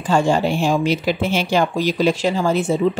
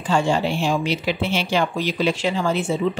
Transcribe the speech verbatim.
खा जा रहे हैं। उम्मीद करते हैं कि आपको ये कलेक्शन हमारी ज़रूर